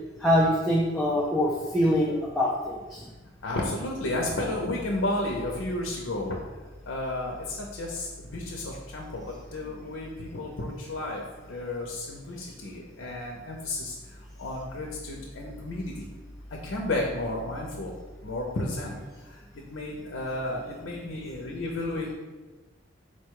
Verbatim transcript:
how you think uh, or feeling about things. Absolutely. I spent a week in Bali a few years ago. Uh, it's not just beaches or temple, but the way people approach life, their simplicity and emphasis on gratitude and community. I came back more mindful, more present. It made uh, it made me reevaluate